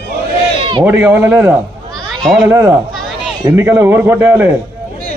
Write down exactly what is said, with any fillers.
మోడీ కావాలా లేదా? కావాలా లేదా? ఎన్నికల్లో ఓరు కొట్టేయాలి.